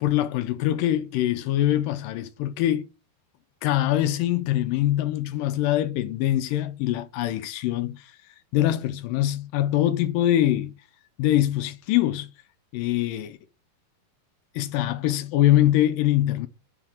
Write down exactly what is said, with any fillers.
por la cual yo creo que, que eso debe pasar es porque cada vez se incrementa mucho más la dependencia y la adicción de las personas a todo tipo de, de dispositivos. Eh, Está, pues, obviamente el Internet.